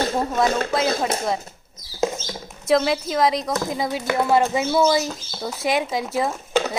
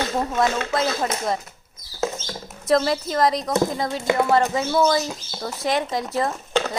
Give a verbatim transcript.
ભોંહવાનું ઉપાડ્યું થોડીક વાર। જો મેથીવાળી કોફીનો વિડીયો અમારો ગમ્યો હોય તો શેર કરજો।